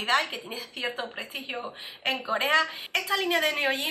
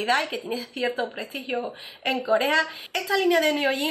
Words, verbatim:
y que tiene cierto prestigio en Corea. Esta línea de Neo Jeans